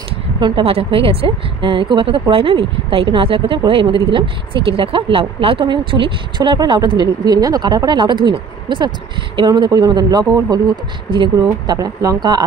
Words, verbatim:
ফোড়নটা ভাজা হয়ে গেছে, খুব একটা তো পোড়াই না আমি, তাই একটু নাড়াচাড়া করতে পোড়াই এর মধ্যে দিয়ে দিলাম সেই কেটে রাখা লাউ। লাউ তো আমি ছুলি, ছোলার পরে লাউটা ধুলে ধুয়ে নিলাম, তো কাটার পরে লাউটা ধুই না, বুঝতে পারছো। এবার আমাদের পরিমাণ মতন লবণ, হলুদ, জিরে গুঁড়ো, তারপরে লঙ্কা,